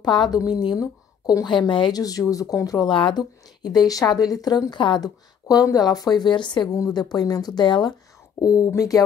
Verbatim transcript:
dopado o menino com remédios de uso controlado e deixado ele trancado. Quando ela foi ver, segundo o depoimento dela, o Miguel